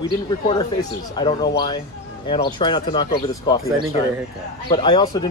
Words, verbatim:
We didn't record our faces. I don't know why. And I'll try not to knock over this coffee. I didn't get a haircut. But I also didn't